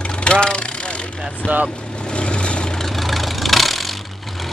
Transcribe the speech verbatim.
Bro, slightly messed up.